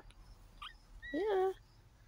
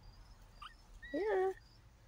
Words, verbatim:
Yeah.